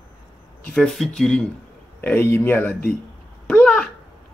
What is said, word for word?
qui fait featuring et Yemi Alade. Pla!